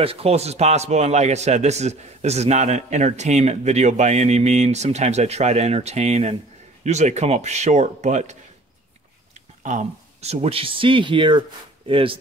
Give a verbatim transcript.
as close as possible. And like I said, this is this is not an entertainment video by any means. Sometimes I try to entertain and usually I come up short, but um, so what you see here is